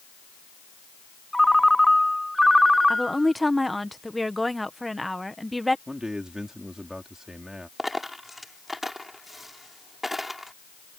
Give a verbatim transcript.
I will only tell my aunt that we are going out for an hour and be ready. One day as Vincent was about to say mass,